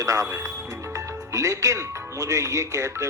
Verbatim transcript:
नाम है, लेकिन मुझे ये कहते